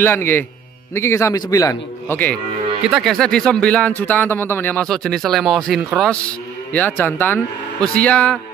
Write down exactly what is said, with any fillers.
sembilan nggih. Niki sami sembilan. Oke. Kita geser di sembilan jutaan teman-teman ya, masuk jenis Lemousin Cross ya, jantan usia